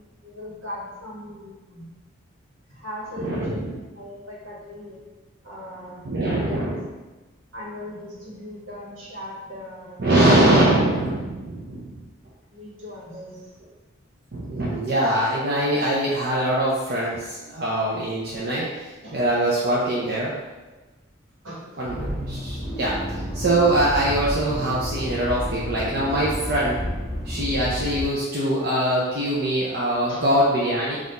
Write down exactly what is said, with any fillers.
Look at some have solution made by cutting uh, layers and then distribute and share the need to others. Yeah, in I, I had a lot of friends um, in Chennai where I was working there. One minute. Yeah. So I, I also have seen a lot of people like you know my friend. She actually used to uh, give me uh, god biryani.